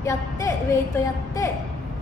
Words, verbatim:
やってウェイトやって